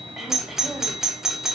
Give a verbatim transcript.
(no speech)